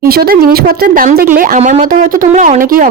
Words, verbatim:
মিশোতে জিনিসপত্রের দাম দেখলে আমার মতো হয়তো তোমরা অনেকেই